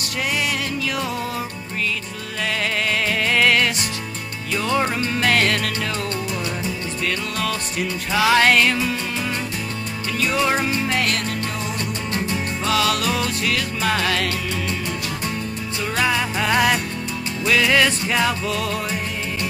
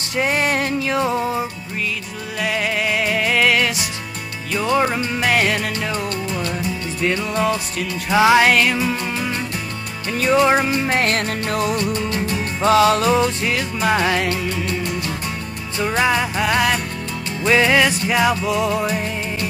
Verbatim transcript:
and you're breathless. You're a man I know who's been lost in time, and you're a man I know who follows his mind. So ride, West Cowboy.